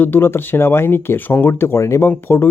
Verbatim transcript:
আবদুল্লাহ তার সেনাবাহিনীকে সংগঠিত করেন এবং ফোর্ট